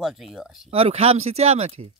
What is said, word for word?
पर्छ यो असी अरु खामसी चाहिँ आमा थिए